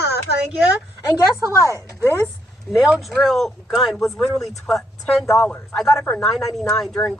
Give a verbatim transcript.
Thank you. And guess what? This nail drill gun was literally ten dollars. I got it for nine ninety-nine during